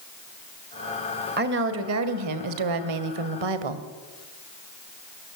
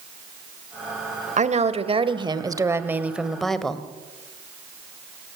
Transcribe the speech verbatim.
Our knowledge regarding him is derived mainly from the Bible.